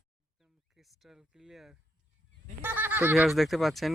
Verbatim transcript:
একদম crystal clear. তো viewers দেখতে পাচ্ছেন